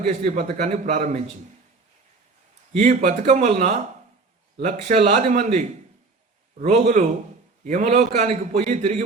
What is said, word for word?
ఆరోగ్యశ్రీ పథకాన్ని ప్రారంభించింది. ఈ పథకం వలన లక్షలాది మంది రోగులు యమలోకానికి పోయి తిరిగి